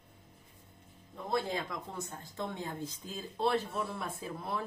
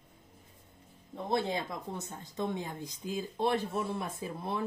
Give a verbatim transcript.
Oye, para começar, estou me a vestir. Hoje vou numa cerimônia.